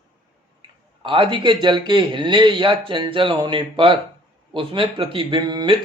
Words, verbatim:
आदि के जल के हिलने या चंचल होने पर उसमें प्रतिबिंबित